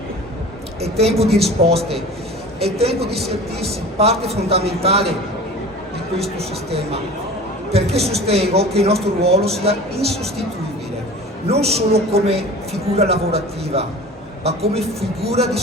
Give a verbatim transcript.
È tempo di risposte, è tempo di sentirsi parte fondamentale di questo sistema, perché sostengo che il nostro ruolo sia insostituibile, non solo come figura lavorativa, ma come figura di